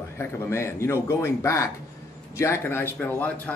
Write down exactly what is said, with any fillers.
A heck of a man. You know, going back, Jack and I spent a lot of time